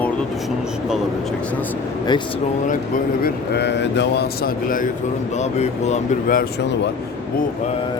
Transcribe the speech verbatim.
Orada duşunuzu alabileceksiniz. Ekstra olarak böyle bir e, devasa gladyatörün daha büyük olan bir versiyonu var. Bu e,